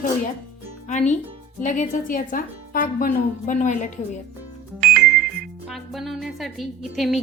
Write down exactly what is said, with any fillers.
ठेवूयात आणि लगेचच याचा पाक बनव बनवायला ठेवूयात। पाक बनवण्यासाठी इथे मी